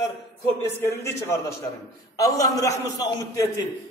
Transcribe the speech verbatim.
Çok eskerindiği için kardeşlerim. Allah'ın rahmetine umut edin.